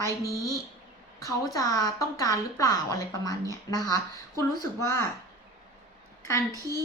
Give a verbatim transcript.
ไปนี้เขาจะต้องการหรือเปล่าอะไรประมาณนี้นะคะคุณรู้สึกว่าการที่